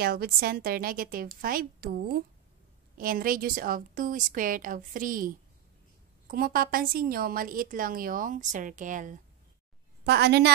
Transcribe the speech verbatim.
with center negative five, two, and radius of two squared of three. Kung mapapansin nyo, maliit lang yung circle. Paano na